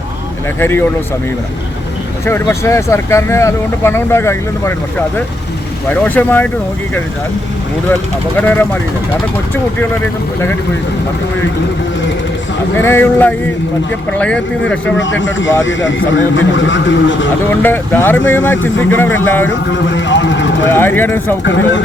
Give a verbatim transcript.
ലഹരിയോടുള്ള സമീപനം. പക്ഷേ ഒരു പക്ഷേ സർക്കാരിന് അതുകൊണ്ട് പണം ഉണ്ടാക്കാം ഇല്ലെന്ന് പറയുന്നു. പക്ഷെ അത് പരോക്ഷമായിട്ട് നോക്കിക്കഴിഞ്ഞാൽ കൂടുതൽ അപകടകരമായ, കാരണം കൊച്ചു കുട്ടികളെ ലഹരി ഉപയോഗിക്കുന്നു, മദ്യം ഉപയോഗിക്കുന്നു. അങ്ങനെയുള്ള ഈ മദ്യപ്രളയത്തിൽ നിന്ന് രക്ഷപ്പെടുത്തേണ്ട ഒരു ബാധ്യത സമൂഹത്തിനുണ്ട്. അതുകൊണ്ട് ധാർമ്മികമായി ചിന്തിക്കുന്നവരെല്ലാവരും ആര്യാടൻ സൗഖ്യത്തിനോട്